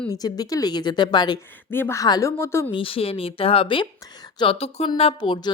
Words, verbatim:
নিচের দিকে লেগে যেতে পারে। দিয়ে ভালো মতো মিশিয়ে নিতে হবে যতক্ষণ না পর্যন্ত